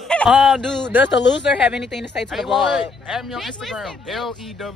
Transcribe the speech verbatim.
Um, do does the loser have anything to say to hey, the vlog? Add me on Instagram. L E W